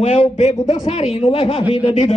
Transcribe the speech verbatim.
Não é o bebo dançarino, leva a vida de